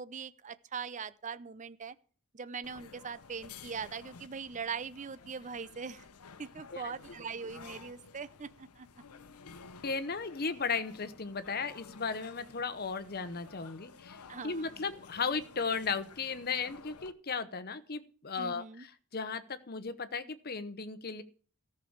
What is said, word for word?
वो भी एक अच्छा यादगार मोमेंट है, जब मैंने उनके साथ पेंट किया था क्योंकि भई लड़ाई भी होती है भाई से। बहुत लड़ाई हुई मेरी उससे। ये ना ये बड़ा इंटरेस्टिंग बताया, इस बारे में मैं थोड़ा और जानना चाहूंगी कि हाँ। मतलब हाउ इट टर्न्ड आउट कि इन द एंड, क्योंकि क्या होता है ना कि हुँ, अ, हुँ। जहाँ तक मुझे पता है कि पेंटिंग के लिए